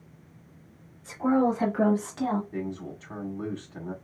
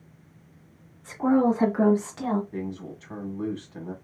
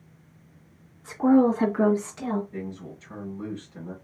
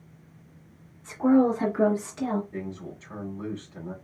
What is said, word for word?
Squirrels have grown still. Things will turn loose tonight.